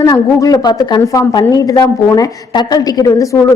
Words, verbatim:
நான் கூகுளில் பார்த்து கன்ஃபார்ம் பண்ணிட்டு தான் போனேன். தக்கல் டிக்கெட் வந்து சூடு